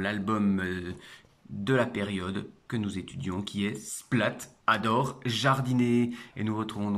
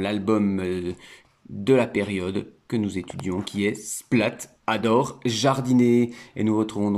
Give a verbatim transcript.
l'album euh, de la période que nous étudions, qui est Splat adore jardiner. Et nous retrouvons